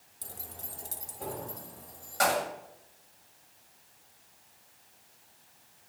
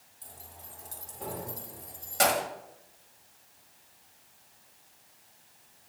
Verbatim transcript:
(no speech)